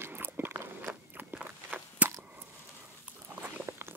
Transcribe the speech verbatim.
(no speech)